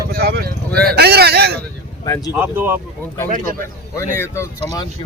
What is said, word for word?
इधर आ जाए आप दो आप कोई नहीं, ये तो सामान की